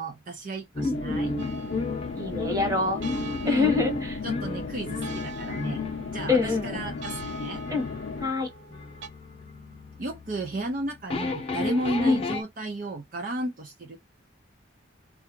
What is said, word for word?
出し合いっこしない？いいね、やろう。ちょっとね、クイズ好きだからね。じゃあ私から出すね。うん、はい。よく部屋の中に誰もいない状態をガラーンとしてる